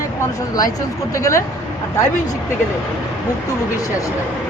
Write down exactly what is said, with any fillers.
মানুষ লাইসেন্স করতে গেলে আর ড্রাইভিং শিখতে গেলে ভুক্তভোগীর শেষ নাই।